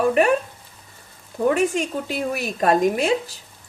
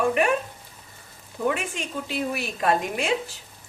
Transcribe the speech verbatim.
powder, थोड़ी सी कुटी हुई काली मिर्च,